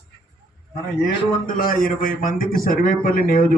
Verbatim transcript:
మనం ఏడు వందల ఇరవై మందికి సర్వేపల్లి నియోజక